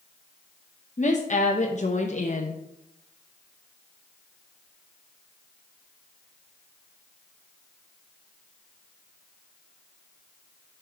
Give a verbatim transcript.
Miss Abbott joined in.